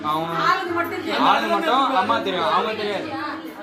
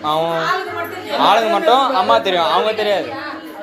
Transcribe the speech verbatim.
அவன் ஆளுங்க மட்டும் அம்மா தெரியும், அவங்க தெரியாது.